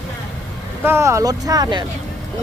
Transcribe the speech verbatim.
ก็รสชาติเนี่ย